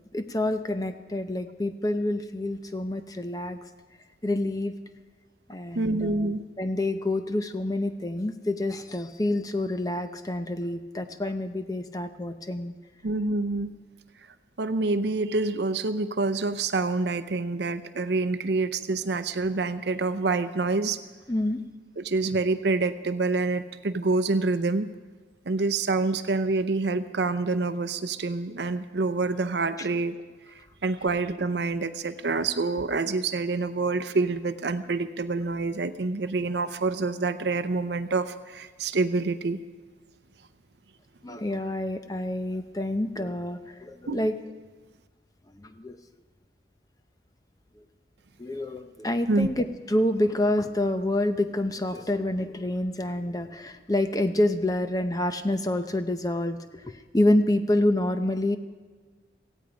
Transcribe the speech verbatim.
It's all connected. Like people will feel so much relaxed, relieved, and uh, Mm-hmm. when they go through so many things, they just uh, feel so relaxed and relieved. That's why maybe they start watching. Mm-hmm. Or maybe it is also because of sound. I think that rain creates this natural blanket of white noise, Mm. which is very predictable and it, it goes in rhythm. And these sounds can really help calm the nervous system and lower the heart rate and quiet the mind, et cetera. So, as you said, in a world filled with unpredictable noise, I think rain offers us that rare moment of stability. Yeah, I I think uh, like I think it's true because the world becomes softer when it rains, and uh, like edges blur and harshness also dissolves. Even people who normally